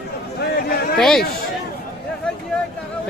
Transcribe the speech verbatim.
তেইশ